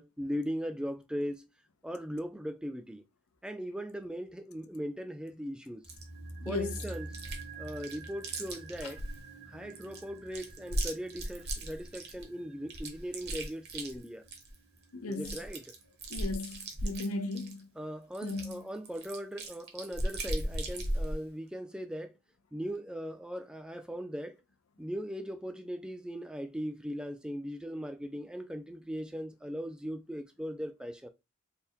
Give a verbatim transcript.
leading a job stress or low productivity, and even the ment- mental health issues. For Yes. instance, uh, report shows that high dropout rates and career dissatisfaction in engineering graduates in India. Is it Yes. right? Yes. Definitely. Uh, on uh, Mm. on controver- uh, on other side, I can uh, we can say that new uh, or I I found that new age opportunities in I T, freelancing, digital marketing, and content creations allows you to explore their passion.